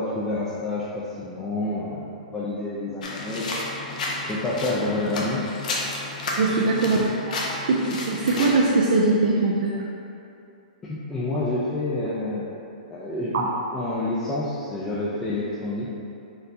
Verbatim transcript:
trouver un stage facilement, valider les années. C'est pas faire de l'année. Je suis d'accord. C'est quoi ta spécialité, ton père? Moi, j'ai fait euh, en licence, j'avais fait électronique.